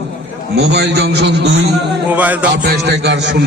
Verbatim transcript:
Mobile junction দুই mobile striker শূন্য।